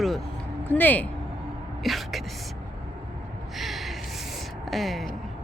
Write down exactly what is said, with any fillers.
근데 이렇게 됐어. 에.